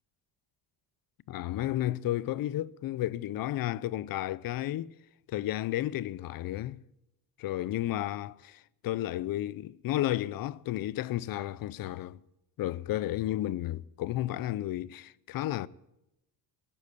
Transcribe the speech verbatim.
À, mấy hôm nay thì tôi có ý thức về cái chuyện đó nha. Tôi còn cài cái thời gian đếm trên điện thoại nữa. Rồi nhưng mà tôi lại vì ngó lơ chuyện đó, tôi nghĩ chắc không sao đâu, không sao đâu. Rồi cơ thể như mình cũng không phải là người khá là